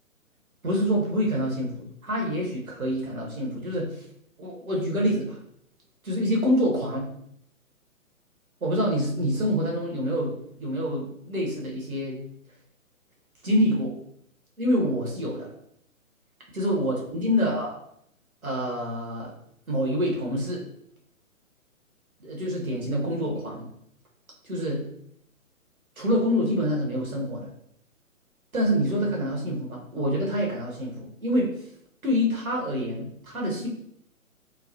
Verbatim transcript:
不是说不会感到幸福，他也许可以感到幸福。就是我我举个例子吧，就是一些工作狂，我不知道你你生活当中有没有有没有类似的一些经历过，因为我是有的，就是我曾经的呃某一位同事，就是典型的工作狂，就是除了工作基本上是没有生活的。但是你说他感到幸福吗？我觉得他也感到幸福，因为对于他而言，他的幸